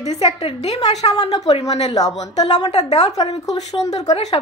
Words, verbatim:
দিয়েছি একটা ডিম আর সামান্য পরিমাণে লবণ। তো লবণটা দেওয়ার পর আমি খুব সুন্দর করে সব